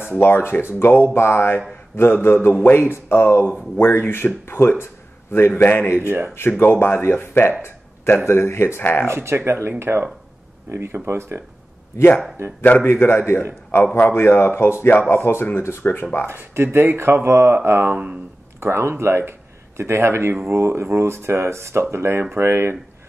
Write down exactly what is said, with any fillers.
large hits. Go by the, the, the weight of where you should put the advantage yeah. should go by the effect that the hits have. You should check that link out. Maybe you can post it. Yeah, yeah. That'll be a good idea. Yeah. I'll probably uh, post. Yeah, I'll, I'll post it in the description box. Did they cover um, ground? Like, did they have any rule, rules to stop the lay and pray? And